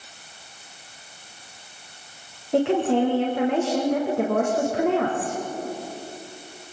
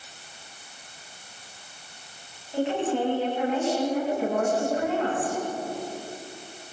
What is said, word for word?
It contained the information that the divorce was pronounced.